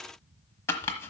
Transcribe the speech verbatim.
(no speech)